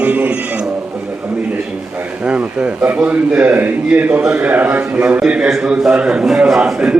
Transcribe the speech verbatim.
communication தற்போது இந்த இந்திய தோட்டக்கலை ஆராய்ச்சி பேசுவதற்காக முனைவர்